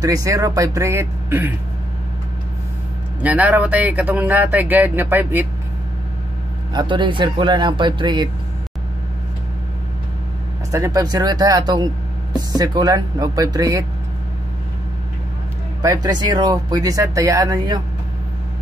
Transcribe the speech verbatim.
three zero five three eight. Nya nara tay katong natay guide nga five eight. Ato ning circular ang five three eight. Hasta ni five zero eight ha atong circular og five three eight. five three zero pwede sad tayaan na ninyo.